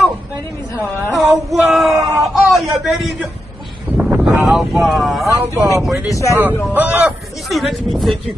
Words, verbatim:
My name is Hawa. Hawa! Oh, you're very beautiful. Hawa, Hawa, my name is Hawa. You still let me take you.